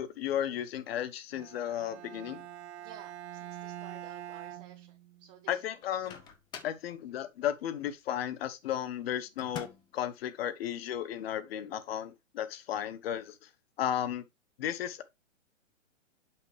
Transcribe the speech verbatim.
You are using Edge since the beginning. Yeah, since the start of our session. So I this think um I think that that would be fine as long there's no conflict or issue in our Vim account. That's fine because um this is